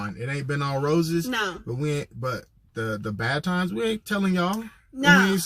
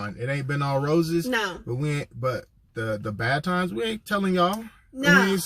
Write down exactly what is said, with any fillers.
It ain't been all roses. No. But we ain't, but the, the bad times, we ain't telling y'all. No.